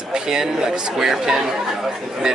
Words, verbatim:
pin, like a square pin. Then